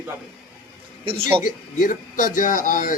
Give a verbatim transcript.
কিন্তু গ্রেপ্তার যা